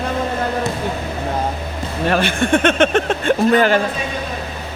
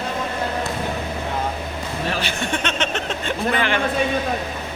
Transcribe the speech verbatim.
Mamaya ka na. Mamaya ka na.